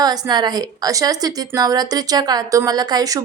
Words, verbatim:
असणार आहे. अशा स्थितीत नवरात्रीच्या काळात तुम्हाला काही शुभ